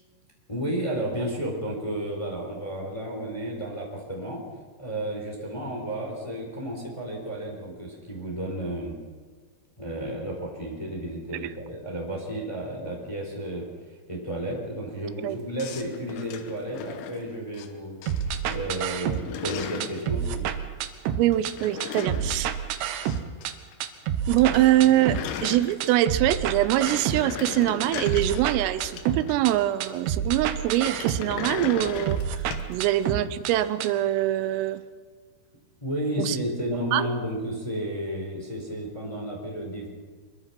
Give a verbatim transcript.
Oui, alors bien sûr, donc euh, voilà, on va, là on est dans l'appartement. Euh, justement, on va se- commencer par les toilettes, donc euh, ce qui vous donne euh, euh, l'opportunité de visiter les toilettes. Alors voici la, la pièce euh, des toilettes. Donc je, vous je vous laisse utiliser les toilettes. Après, je vais vous, euh, vous poser des questions si. Oui, oui, oui, très bien. Bon, euh, j'ai vu que dans les toilettes, il y a de la moisissure. Est-ce que c'est normal? Et les joints, il y a- ils sont complètement, euh, ils sont complètement pourris. Est-ce que c'est normal ou euh, vous allez vous en occuper avant que Oui, qu'on s'y c'est c'est prenne pas? normal. Donc c'est c'est- c'est pendant la période d'hiver.